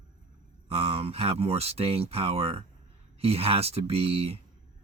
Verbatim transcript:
um, have more staying power. He has to be